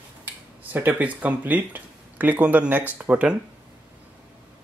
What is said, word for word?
Setup is complete. Click on the next button.